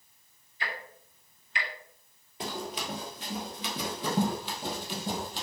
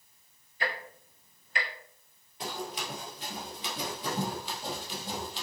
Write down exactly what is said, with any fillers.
(no speech)